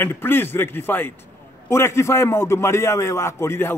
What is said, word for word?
and please rectify it. Urectify maundu maria we wakorire hau